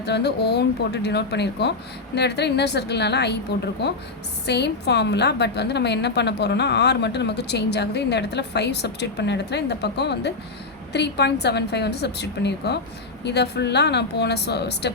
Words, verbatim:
இது வந்து ஓன் போட்டு டினோட் பண்ணியிருக்கோம். இந்த இடத்துல இன்னர் சர்க்கிள்னால ஐ போட்டிருக்கோம். சேம் ஃபார்முலா, பட் வந்து நம்ம என்ன பண்ண போகிறோம்னா ஆர் மட்டும் நமக்கு சேஞ்ச் ஆகுது. இந்த இடத்துல ஃபைவ் சப்ஸ்டியூட் பண்ண இடத்துல இந்த பக்கம் வந்து த்ரீ பாயிண்ட் செவன் ஃபைவ் வந்து சப்ஸ்டியூட் பண்ணியிருக்கோம். இதை ஃபுல்லாக நான் போன ஸ்டெப்